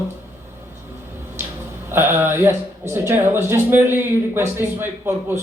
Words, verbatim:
Uh, uh, yes, Mister Chair, I was just merely What is requesting. my purpose